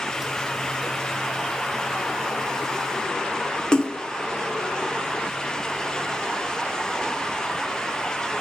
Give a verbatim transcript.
(no speech)